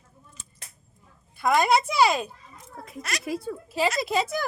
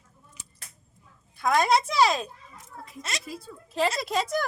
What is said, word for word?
খাওয়া গেছে? খেয়েছো খেয়েছো খেয়েছো?